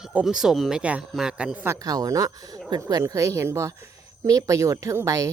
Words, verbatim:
อมสมไหมจ้ะมากันฟักเข่าเนาะเพื่อนๆเคยเห็นบ่มีประโยชน์ทั้งใบ